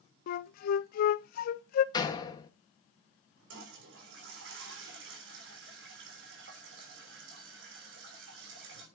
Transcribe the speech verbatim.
(no speech)